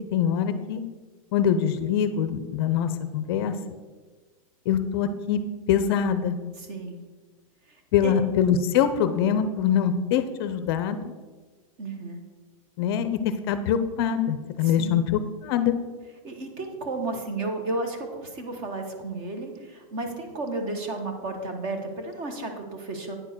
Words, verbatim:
E tem hora que, quando eu desligo da nossa conversa, eu estou aqui pesada Sim. pela E pelo seu problema, por não ter te ajudado Uhum. né, e ter ficado preocupada. Você está me deixando Sim. preocupada. E e tem como, assim, eu eu acho que eu consigo falar isso com ele, mas tem como eu deixar uma porta aberta para ele não achar que eu estou fechando